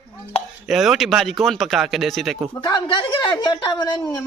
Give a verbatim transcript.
रोटी भाजी कौन पका के देसी तेको? काम कर के बेटा बनानी